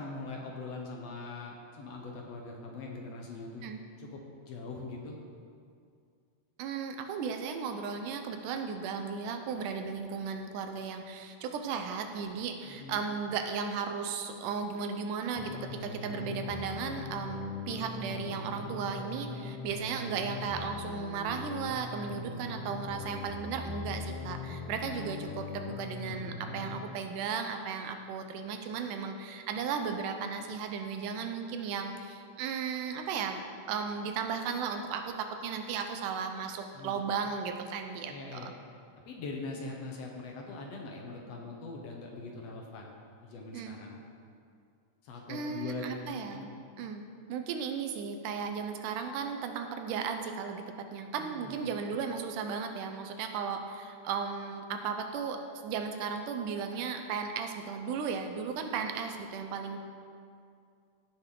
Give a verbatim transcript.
mulai obrolan sama sama anggota keluarga kamu yang generasinya tuh Nah. cukup jauh gitu? Mmm, aku biasanya ngobrolnya kebetulan juga alhamdulillah aku berada di lingkungan keluarga yang cukup sehat. Jadi, mmm, nggak yang harus, eee, gimana-gimana gitu ketika kita berbeda pandangan, mmm, pihak dari yang orang tua ini biasanya enggak yang kayak langsung marahin lah atau menyudutkan atau ngerasa yang paling benar, enggak sih, Kak. Mereka juga cukup terbuka dengan apa yang aku pegang, apa yang aku terima, cuman memang adalah beberapa nasihat dan wejangan mungkin yang, mmm, apa ya, mmm, ditambahkanlah untuk aku takutnya nanti aku salah masuk lobang gitu kan, Iya gitu. iya. Tapi dari nasehat-nasehat mereka tuh ada nggak yang menurut kamu tuh udah nggak begitu relevan di zaman Mmm. sekarang? satu atau Mmm, dua gitu? apa ya, mmm, mungkin ini sih kayak zaman sekarang kan tentang kerjaan sih Kak lebih tepatnya. Kan mungkin zaman dulu emang susah banget ya, maksudnya kalau, mmm, apa-apa tuh zaman sekarang tuh bilangnya P-N-S gitu, dulu ya, dulu kan P-N-S gitu yang paling